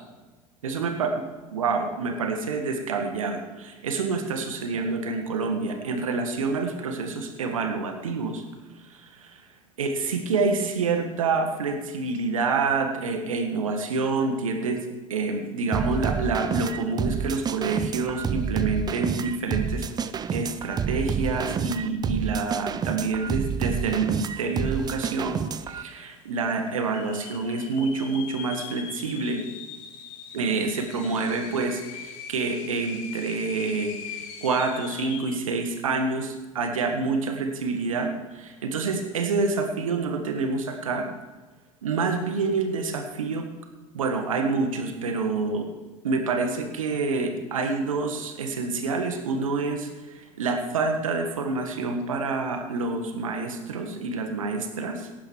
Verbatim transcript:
Eso me, pa- wow, me parece descabellado. Eso no está sucediendo acá en Colombia en relación a los procesos evaluativos. Eh, sí que hay cierta flexibilidad eh, e innovación, tiendes, eh, digamos, la- la- lo común es que los colegios implementen diferentes estrategias y, y la, también des- desde el Ministerio de Educación la evaluación es mucho, mucho más flexible. Eh, se promueve pues que entre cuatro cinco y seis años haya mucha flexibilidad. Entonces ese desafío no lo tenemos acá. Más bien el desafío, bueno, hay muchos, pero me parece que hay dos esenciales. Uno es la falta de formación para los maestros y las maestras.